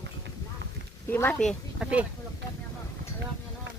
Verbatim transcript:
พี่มาสิมาสิ